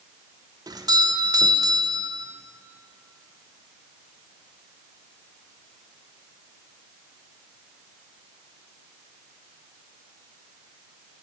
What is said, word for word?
(no speech)